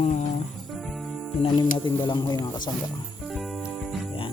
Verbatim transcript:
uh, inanim natin balanghoy mga kasangga. Yan.